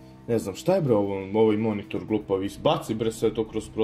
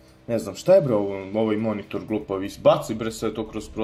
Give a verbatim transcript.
Ne znam šta je bre ovo, ovaj monitor glupav, izbaci bre sve to kroz prozor.